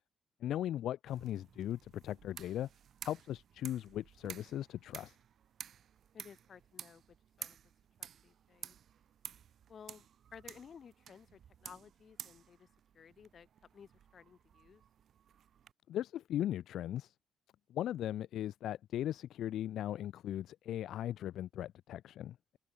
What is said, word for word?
And knowing what companies do to protect our data helps us choose which services to trust. It is hard to know which services to trust these days. Well, are there any new trends or technologies in data security that companies are starting to use? There's a few new trends. One of them is that data security now includes A I driven threat detection.